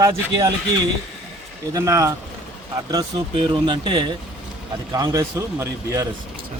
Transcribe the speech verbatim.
రాజకీయాలకి ఏదన్నా అడ్రస్ పేరు ఉందంటే అది కాంగ్రెస్ మరియు బీఆర్ఎస్.